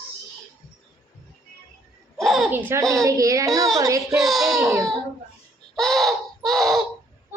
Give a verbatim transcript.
શરદી થઈ ગઈ, હેરાન ન કરો, એક ફેર તેડી લ્યો.